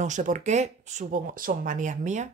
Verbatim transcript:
No sé por qué, supongo, son manías mías.